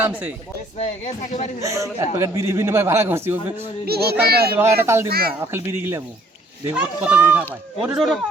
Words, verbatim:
নামছে প্যাকেট বিড়ি বিনিময় ভাড়া করছি ও তাল দিব না অকল বিড়ি গিলাম দেখো কত বিড়ি খা পায়